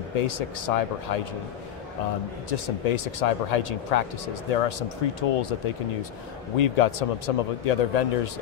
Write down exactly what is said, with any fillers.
Basic cyber hygiene, um, just some basic cyber hygiene practices. There are some free tools that they can use. We've got some of some of the other vendors